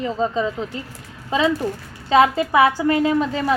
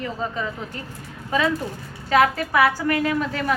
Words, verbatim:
योगा करत होती, परंतु चार ते पाच महिन्यामध्ये